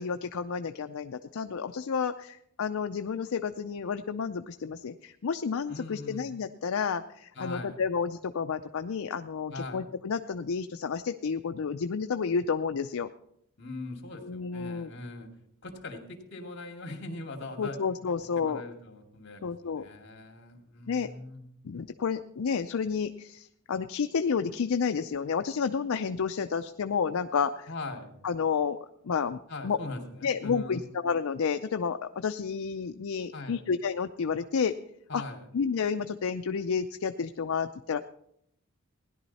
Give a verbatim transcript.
い訳考えなきゃなんないんだって、ちゃんと私はあの自分の生活に割と満足してますね。もし満足してないんだったら、あのはい。例えばおじとかおばとかにあの結婚はい。したくなったのでいい人探してっていうことを自分で多分言うと思うんですよ。うーん、そうでうすよね。うん。ん。こっちから言ってきてもらいのにわざわざそうそうそう言ってこられるそう。と迷惑ですもんね。そうそう。うーね、ん。で、これね、それにあの聞いてるようで聞いてないですよね。私がどんな返答してたとしても、なんかはい。あの、まあ、はい、そもうなんですね。ね、文句に繋うん。がるので、例えば私に「いいはい。人いないの？」って言われて、「あ、はい。いるんだよ、今ちょっと遠距離で付き合ってる人が」って言ったら